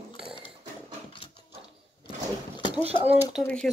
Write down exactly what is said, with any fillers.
Proszę, a mam gotowych jest